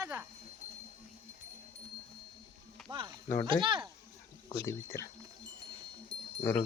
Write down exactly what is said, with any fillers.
ನೋಡ್ರಿ ಕುದಿ ಬಿತ್ತರ